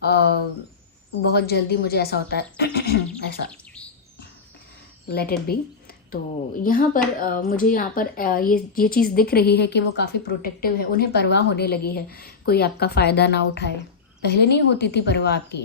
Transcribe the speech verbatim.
बहुत जल्दी मुझे ऐसा होता है ऐसा, लेट इट बी। तो यहाँ पर आ, मुझे यहाँ पर आ, ये ये चीज़ दिख रही है कि वो काफ़ी प्रोटेक्टिव है, उन्हें परवाह होने लगी है कोई आपका फ़ायदा ना उठाए। पहले नहीं होती थी परवाह आपकी,